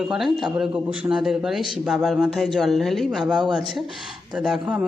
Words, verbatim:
করে, তারপরে গোপুসোনাদের করে, বাবার মাথায় জল ঢালি, বাবাও আছে। তো দেখো আমি